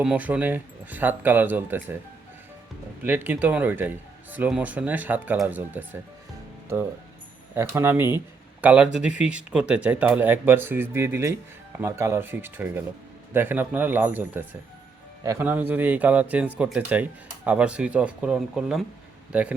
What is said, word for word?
মোশনে সাত কালার জ্বলতেছে, প্লেট কিন্তু আমার ওইটাই, স্লো মোশনে সাত কালার জ্বলতেছে। তো এখন আমি কালার যদি ফিক্সড করতে চাই তাহলে একবার সুইচ দিয়ে দিলেই আমার কালার ফিক্সড হয়ে গেল। দেখেন আপনারা লাল জ্বলতেছে। এখন আমি যদি এই কালার চেঞ্জ করতে চাই আবার সুইচ অফ করে অন করলাম, দেখেন